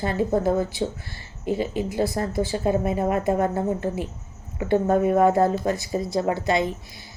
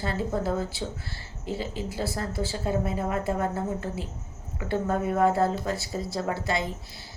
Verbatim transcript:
సంతోషాన్ని పొందవచ్చు. ఇక ఇంట్లో సంతోషకరమైన వాతావరణం ఉంటుంది. కుటుంబ వివాదాలు పరిష్కరించబడతాయి.